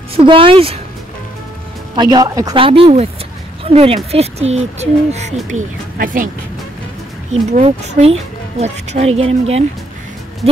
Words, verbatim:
So guys, I got a Krabby with one hundred fifty-two C P, I think. He broke free. Let's try to get him again.